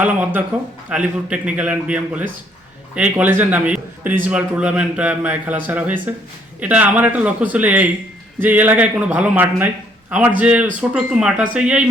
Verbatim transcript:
সালাম অধ্যক্ষ Alipur technical and BM college. এই কলেজের নামে প্রিন্সিপাল টুর্নামেন্ট খেলা ছাড়া হয়েছে। এটা আমার একটা লক্ষ্য ছিল এই যে এলাকায় কোনো ভালো মাঠ নাই, আমার যে ছোট একটু মাঠ আছে এই